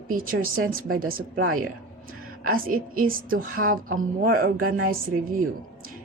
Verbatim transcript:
feature sent by the supplier, as it is to have a more organized review.